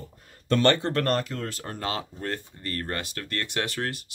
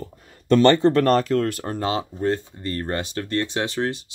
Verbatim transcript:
The micro binoculars are not with the rest of the accessories.